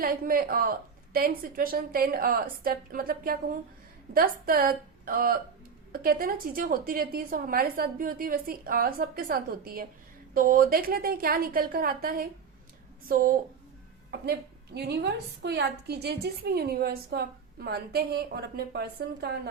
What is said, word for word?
Life में ten situation ten step, मतलब क्या कहूँ, दस कहते हैं ना चीजें होती रहती है, सो हमारे साथ भी होती है, वैसी uh, सबके साथ होती है। तो देख लेते हैं क्या निकल कर आता है। सो so, अपने यूनिवर्स को याद कीजिए, जिस भी यूनिवर्स को आप मानते हैं, और अपने पर्सन का